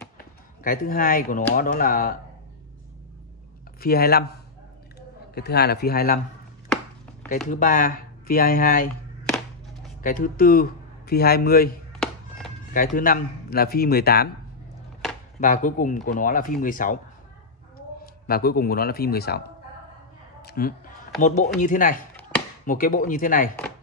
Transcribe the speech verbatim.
Cái thứ hai của nó đó là phi hai mươi lăm. Cái thứ hai là phi hai mươi lăm. Cái thứ ba phi hai mươi hai. Cái thứ tư phi hai mươi. Cái thứ năm là phi mười tám. Và cuối cùng của nó là phi mười sáu. Và cuối cùng của nó là phi mười sáu. Ừ. Một bộ như thế này, một cái bộ như thế này